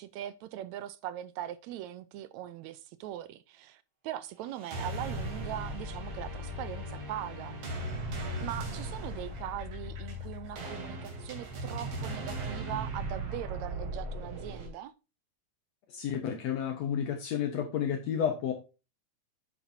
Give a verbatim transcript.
cite potrebbero spaventare clienti o investitori. Però secondo me alla lunga diciamo che la trasparenza paga. Ma ci sono dei casi in cui una comunicazione troppo negativa ha davvero danneggiato un'azienda? Sì, perché una comunicazione troppo negativa può